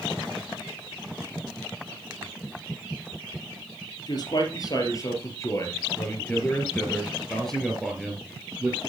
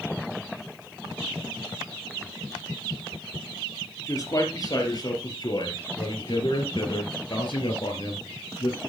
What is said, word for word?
She was quite beside herself with joy, running hither and thither, bouncing up on him, with